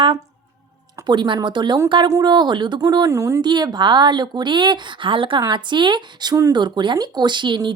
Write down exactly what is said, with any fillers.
পরিমাণ মতো লঙ্কার গুঁড়ো, হলুদ গুঁড়ো, নুন দিয়ে ভালো করে হালকা আঁচে সুন্দর করে আমি কষিয়ে নিই।